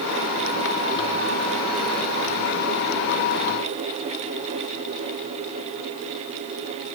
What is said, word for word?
(no speech)